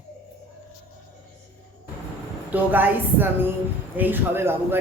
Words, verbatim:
তো গাইস আমি এই সবে বাবুঘাট